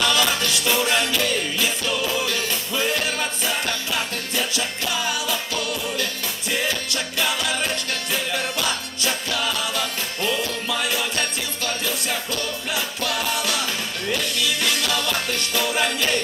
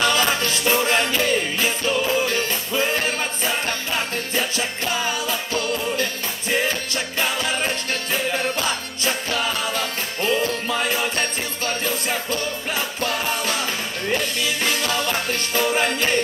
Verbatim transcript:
А ты что ранее издолил вырваться на хаты, где чакала поле, где чакала речка, где верба чакала. О, мое дитинство, родился хохопала. Ведь не виноваты, что ранее